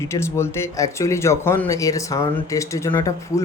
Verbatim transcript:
details বলতে actually যখন এর সাউন্ড টেস্টের জন্য একটা ফুল